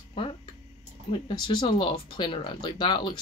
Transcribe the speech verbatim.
work. Like, this is a lot of playing around. Like, that looks